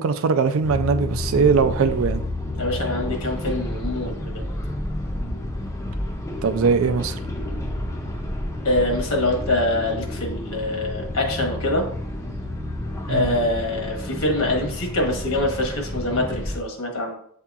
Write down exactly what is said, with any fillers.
ممكن اتفرج على فيلم اجنبي بس ايه لو حلو يعني. يا باشا انا عندي كام فيلم موت بجد. طب زي ايه مثلا؟ آه مثلا لو انت ليك في الاكشن وكده، آه في فيلم قديم سيكا بس جامد فشخ اسمه ذا ماتريكس، لو سمعت عنه.